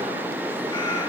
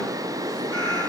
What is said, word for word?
(no speech)